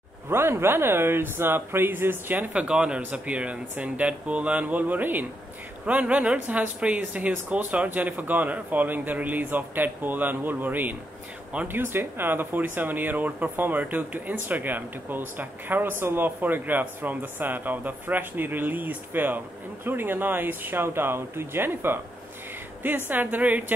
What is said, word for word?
Ryan Reynolds uh, praises Jennifer Garner's appearance in Deadpool and Wolverine. Ryan Reynolds has praised his co-star Jennifer Garner following the release of Deadpool and Wolverine. On Tuesday, uh, the forty-seven-year-old performer took to Instagram to post a carousel of photographs from the set of the freshly released film, including a nice shout-out to Jennifer. This at the rate